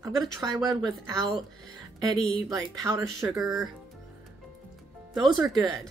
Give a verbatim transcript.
I'm gonna try one without any like powdered sugar. Those are good.